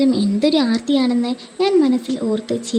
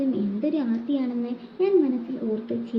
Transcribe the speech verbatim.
എന്തൊരു ആർത്തിയാണെന്ന് ഞാൻ മനസ്സിൽ ഓർത്ത്